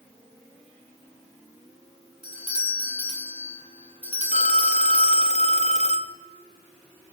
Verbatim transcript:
(no speech)